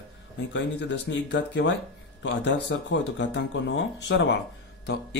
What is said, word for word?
અહીં કઈ રીતે દસ ની એક ઘાત કહેવાય? તો આધાર સરખો હોય તો ઘાતાંકોનો સરવાળો. તો